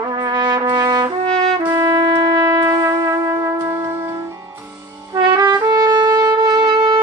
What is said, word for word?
(no speech)